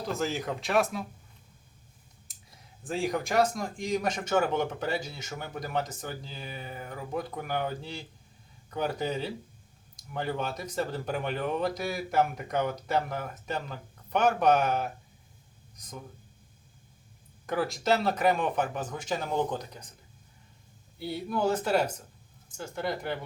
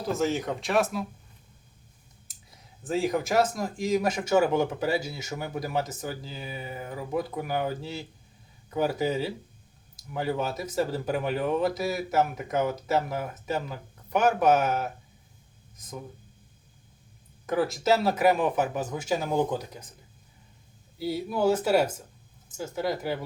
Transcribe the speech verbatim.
заїхав вчасно. Заїхав вчасно, і ми ще вчора були попереджені, що ми будемо мати сьогодні роботку на одній квартирі. Малювати, все будемо перемальовувати. Там така от темна, темна фарба. Коротше, темна кремова фарба, згущене молоко таке собі. І, ну, але старе все. Все старе, треба було.